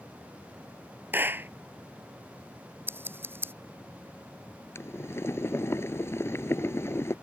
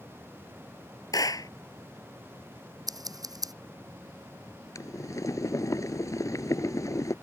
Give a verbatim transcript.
(no speech)